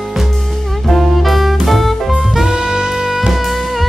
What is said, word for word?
(no speech)